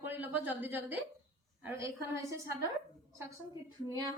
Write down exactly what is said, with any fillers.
কৰি লব জলদি জলদি আৰু এইখন হৈছে চাদৰ চাকচোন কি ধুনিয়া